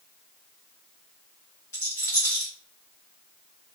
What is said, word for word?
(no speech)